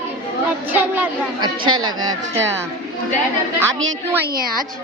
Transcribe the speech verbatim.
अच्छा लगा अच्छा लगा अच्छा। आप यहाँ क्यों आई हैं आज?